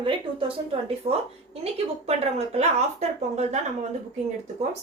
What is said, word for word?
two thousand twenty-four இன்னைக்கு book பண்றவங்களுக்குலாம் after Pongal தான் நம்ம வந்து புக்கிங் எடுத்துக்கோம்.